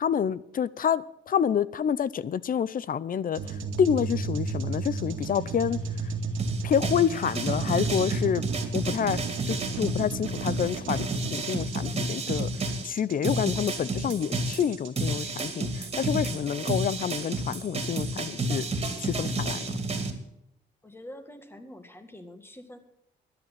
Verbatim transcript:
他们就是他他们的他们在整个金融市场里面的定位是属于什么呢？是属于比较偏偏灰产的，还是说是我不太就我不太清楚它跟传统金融产品的一个区别？因为我感觉他们本质上也是一种金融产品，但是为什么能够让他们跟传统的金融产品是区分开来呢？我觉得跟传统产品能区分